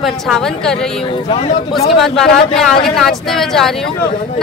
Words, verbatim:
परछावन कर रही हूँ। उसके बाद बारात में आगे नाचते हुए जा रही हूँ।